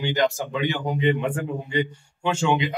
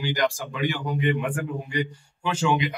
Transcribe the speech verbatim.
उम्मीद है आप सब बढ़िया होंगे, मजे में होंगे, खुश होंगे।